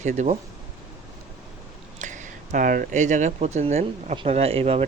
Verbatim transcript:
খেয়ে দেব। আর এই জায়গায় প্রতিদিন আপনারা এইভাবে